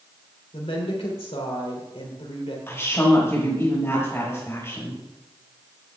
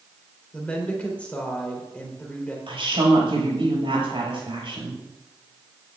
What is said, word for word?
The mendicant sighed, and threw down. I shall not give you even that satisfaction.